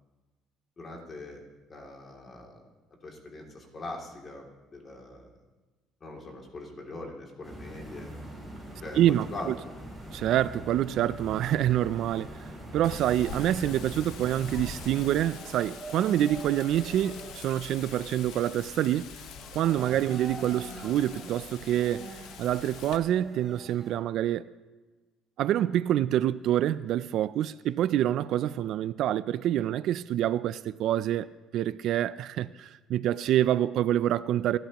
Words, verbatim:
durante la, la tua esperienza scolastica, della, non lo so, le scuole superiori, le scuole medie, cioè Sì, ma quello c principali. certo, quello certo, ma è normale. Però sai, a me è sempre piaciuto poi anche distinguere, sai, quando mi dedico agli amici sono cento per cento con la testa lì, quando magari mi dedico allo studio piuttosto che ad altre cose, tendo sempre a magari avere un piccolo interruttore del focus e poi ti dirò una cosa fondamentale, perché io non è che studiavo queste cose perché mi piaceva, vo poi volevo raccontare